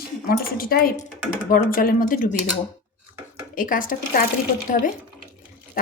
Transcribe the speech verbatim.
মটরশুঁটিটা এই বরফ জলের মধ্যে ডুবিয়ে দেবো। এই কাজটা খুব তাড়াতাড়ি করতে হবে।